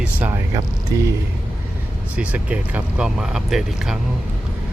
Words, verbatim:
ดีไซน์ครับที่ศรีสะเกษครับก็มาอัปเดตอีกครั้ง